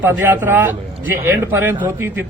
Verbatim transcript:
पदयात्रा जी एंड पर्यंत होती तिथं